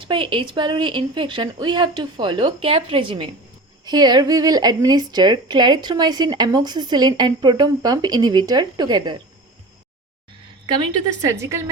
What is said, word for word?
by H. pylori infection, we have to follow C A P regime. Here we will administer clarithromycin, amoxicillin and proton pump inhibitor together. Coming to the surgical